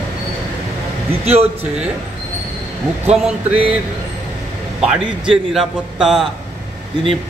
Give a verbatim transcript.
দ্বিতীয় হচ্ছে মুখ্যমন্ত্রীর বাড়ির যে নিরাপত্তা তিনি